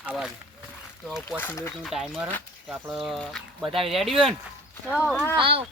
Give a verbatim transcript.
આવા તો પાંચ મિનિટનું ટાઈમર તો આપણે બધા રેડી હોય ને